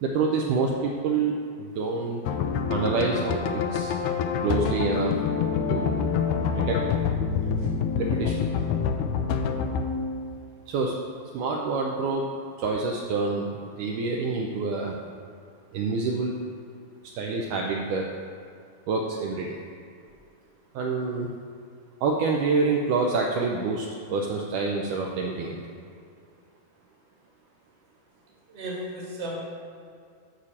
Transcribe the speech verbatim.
The truth is, most people don't analyze outcomes closely enough to detect repetition. So, s- smart wardrobe choices turn deviating into a invisible, stylish habit that works every day. And how can rewearing clothes actually boost personal style instead of tempting it? If some